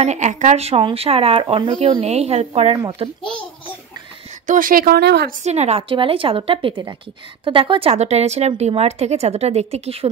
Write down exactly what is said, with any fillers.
মানে একার সংসার আর অন্য কেউ নেই হেল্প করার মতন। তো সেই কারণে ভাবছি যে না রাত্রিবেলায় চাদরটা পেতে রাখি। তো দেখো চাদরটা এনেছিলাম ডিমার্ট থেকে, চাদরটা দেখতে কি সুন্দর